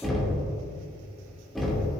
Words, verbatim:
(no speech)